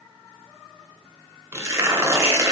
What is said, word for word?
(no speech)